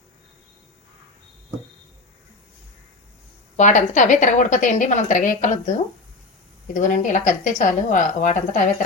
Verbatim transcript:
వాటంతటా అవే తిరగబడిపోతాయండి, మనం తిరగేయక్కలొద్దు. ఇదిగోనండి ఇలా కదితే చాలు, వాటంతటా అవే